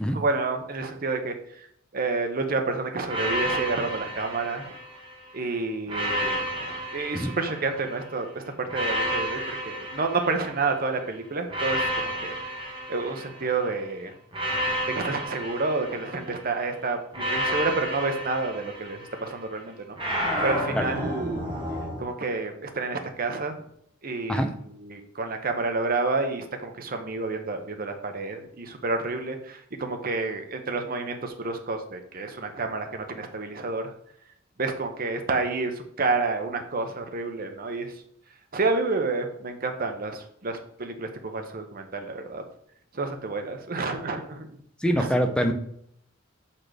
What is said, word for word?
Ujú. Bueno, en el sentido de que eh, la última persona que sobrevive sigue agarrando la cámara y, y es súper choqueante, ¿no? Esto, esta parte de la película, porque no, no aparece nada toda la película, todo es como que eh, un sentido de, de que estás inseguro, de que la gente está, está insegura, pero no ves nada de lo que les está pasando realmente, ¿no? Pero al final, como que están en esta casa y, Ajá. y con la cámara lo graba y está como que su amigo viendo, viendo la pared y súper horrible y como que entre los movimientos bruscos de que es una cámara que no tiene estabilizador, ves como que está ahí en su cara una cosa horrible, ¿no? Y es... Sí, a mí me, me encantan las, las películas tipo falso documental, la verdad. Son bastante buenas. Sí, no, claro, tan-